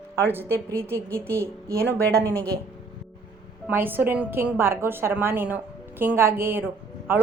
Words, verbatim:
ಅವಳ ಜೊತೆ ಪ್ರೀತಿ ಗೀತಿ ಏನೂ ಬೇಡ ನಿನಗೆ. ಮೈಸೂರಿನ ಕಿಂಗ್ ಭಾರ್ಗವ್ ಶರ್ಮಾ, ನೀನು ಕಿಂಗ್ ಆಗೇ ಇರು. ಅವಳು